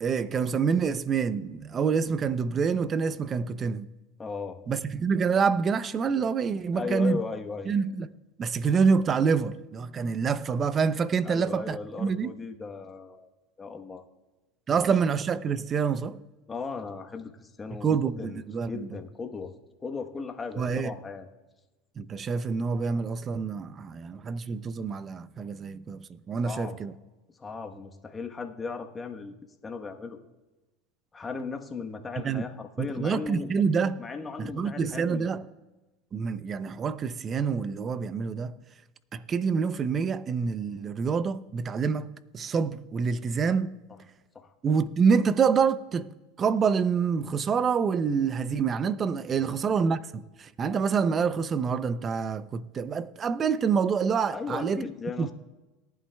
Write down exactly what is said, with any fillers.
إيه، كانوا مسميني اسمين، اول اسم كان دوبرين وتاني اسم كان كوتينو. اه. بس كوتينيو كان يلعب جناح شمال اللي هو بي- ايوه مكان. ايوه ايوه ايوه بس كوتينيو بتاع الليفر اللي هو كان اللفه بقى، فاهم؟ فاكر انت اللفه ايوه ايوه، بتاعت كوتينيو الار دي؟ دي ده. يا الله. ده اصلا من عشاق كريستيانو صح؟ اه، انا احب كريستيانو قدوه جدا بالنسبه لك ده. جدا، قدوه قدوه في كل حاجه هو الصراحه ايه، يعني. انت شايف ان هو بيعمل اصلا، يعني محدش بينتظم على حاجه زي كده بصراحه، وانا شايف صعب. كده. صعب، مستحيل حد يعرف يعمل اللي كريستيانو بيعمله. حارم نفسه من متاع الحياه ده حرفيا، مع حوار انه كريستيانو ده، مع انه عنده حوار متاع الحياه كريستيانو كلها. ده من يعني حوار كريستيانو اللي هو بيعمله ده، اكد لي مليون في الميه ان الرياضه بتعلمك الصبر والالتزام، صح صح. وان انت تقدر تتقبل الخساره والهزيمه، يعني انت الخساره والمكسب. يعني انت مثلا لما الاهلي خسر النهارده، انت كنت تقبلت الموضوع اللي هو ايوه عقليه. اكيد يعني.